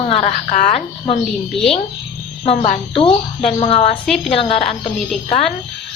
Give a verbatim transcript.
mengarahkan, membimbing, membantu, dan mengawasi penyelenggaraan pendidikan